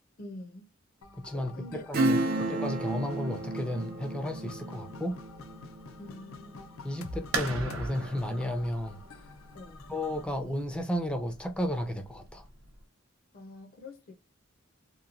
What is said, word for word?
음. 그치만 그때까지 그때까지 경험한 걸로 어떻게든 해결할 수 있을 것 같고 음. 이십 대 때 너무 고생을 많이 하면 어. 그거가 온 세상이라고 착각을 하게 될 것 같아. 아, 그럴 수도 있.